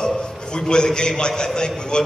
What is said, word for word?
If we played a game like I think we would